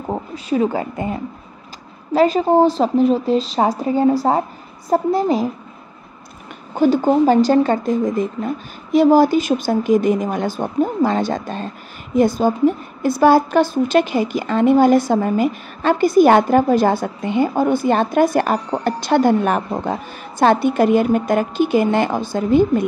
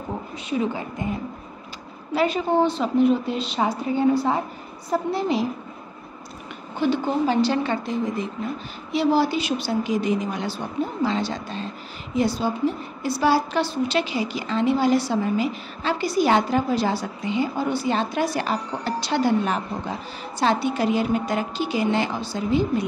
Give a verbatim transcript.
को शुरू करते हैं। दर्शकों, स्वप्न ज्योतिष शास्त्र के अनुसार सपने में खुद को मंचन करते हुए देखना यह बहुत ही शुभ संकेत देने वाला स्वप्न माना जाता है। यह स्वप्न इस बात का सूचक है कि आने वाले समय में आप किसी यात्रा पर जा सकते हैं और उस यात्रा से आपको अच्छा धन लाभ होगा। साथ ही करियर में तरक्की के नए अवसर भी मिले।